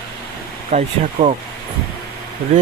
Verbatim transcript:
kaisa kok